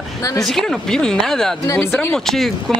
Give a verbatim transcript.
No, no, ni siquiera nos pidieron nada. No, encontramos, che, como